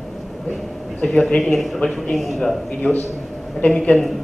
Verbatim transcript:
Right? So if you are creating any troubleshooting uh, videos, at time you can